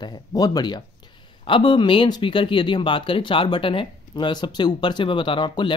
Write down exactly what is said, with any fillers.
सकता है। बहुत बढ़िया। अब मेन स्पीकर की यदि हम बात करें, चार बटन है, सबसे ऊपर से मैं बता रहा हूँ आपको, लेफ्ट